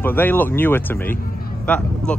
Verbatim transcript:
but they look newer to me. That look